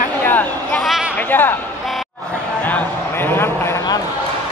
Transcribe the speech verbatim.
Chưa? Dạ. Nghe chưa? Dạ. Nè, mẹ thằng anh, thằng anh.